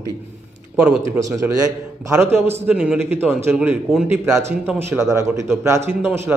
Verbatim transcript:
পরবর্তী প্রশ্নে চলে যাই। ভারতে অবস্থিত নিম্নলিখিত অঞ্চলগুলির কোনটি প্রাচীনতম শিলা দ্বারা গঠিত? প্রাচীনতম শিলা